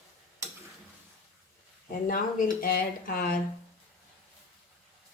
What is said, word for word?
And now we'll add our